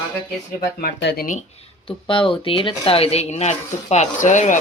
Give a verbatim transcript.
ಆಗ ಕೇಸರಿ ಬಾತ್ ಮಾಡ್ತಾ ಇದ್ದೀನಿ. ತುಪ್ಪ ತೇಲುತ್ತಾ ಇದೆ, ಇನ್ನು ಅದು ತುಪ್ಪ ಅಬ್ಸರ್ವ್